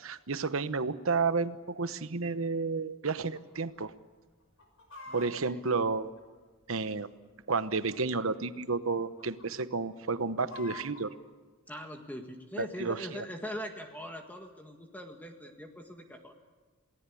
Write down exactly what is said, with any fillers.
Y eso que a mí me gusta ver un poco de cine de viaje en el tiempo. Por ejemplo, eh, cuando de pequeño lo típico con, que empecé con fue con Back to the Future. Ah, Back to the Future. Sí, sí, esa, esa es la de cajón. A todos los que nos gustan los viajes del tiempo, eso es de cajón.